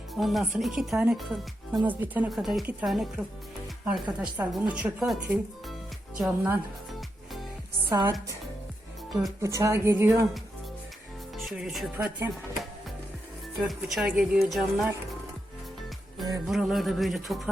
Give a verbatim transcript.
Ondan sonra iki tane kıl. Namaz bitene kadar iki tane kıl. Arkadaşlar bunu çöpe atayım. Camdan. Saat dört buçuğa geliyor. Şöyle çöpe atayım. Dört buçuğa geliyor camlar. Ee, buralarda böyle toparlayayım.